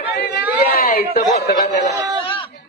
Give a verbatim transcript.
यायचं बोलतं का त्याला